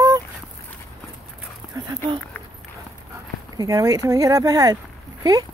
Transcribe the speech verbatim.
What's up, Paul? You gotta wait till we get up ahead. Okay?